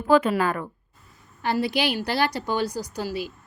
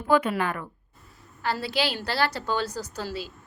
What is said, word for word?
పోతున్నారు. అందుకే ఇంతగా చెప్పవలసి వస్తుంది.